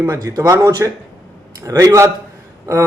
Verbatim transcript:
જીતવાનો છે. રહી વાત